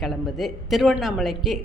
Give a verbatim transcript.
கிளம்புது. திருவண்ணாமலைக்கு